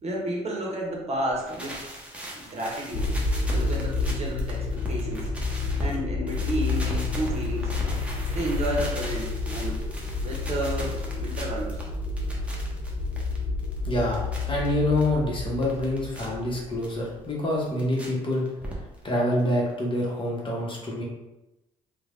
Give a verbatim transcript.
where people look at the past with gratitude, look at the future with expectations, and in between these two feelings, they enjoy the present and with the intervals. Yeah, and you know, December brings families closer because many people travel back to their hometowns to meet.